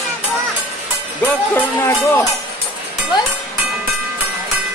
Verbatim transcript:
Go, Corona, go! What?